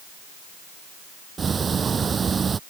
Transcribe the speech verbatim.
(no speech)